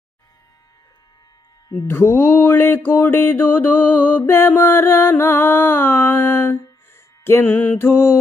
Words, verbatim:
ಧೂಳಿ ಕುಡಿದುದು ಬೆಮರನ ಕೆಂಧೂ